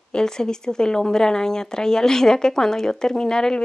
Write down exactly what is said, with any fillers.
Él se vistió del hombre araña, traía la idea que cuando yo terminara el